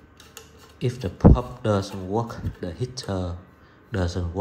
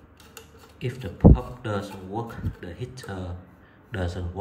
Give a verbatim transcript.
If the pump doesn't work, the heater doesn't work.